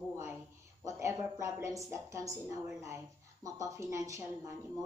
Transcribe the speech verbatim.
buhay. Whatever problems that comes in our life, mapa-financial man,